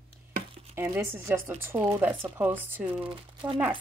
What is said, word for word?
And this is just a tool that's supposed to, well, not